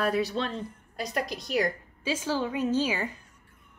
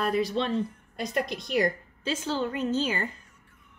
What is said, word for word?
Uh, there's one, I stuck it here. This little ring here